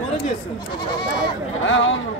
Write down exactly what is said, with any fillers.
Orada diyorsun. Ha oğlum.